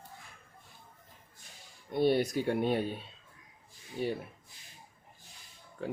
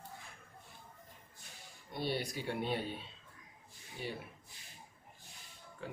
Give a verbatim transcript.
ये इसकी कन्नी है जी, ये